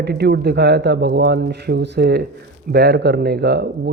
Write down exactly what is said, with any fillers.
attitude दिखाया था भगवान शिव से बैर करने का, वो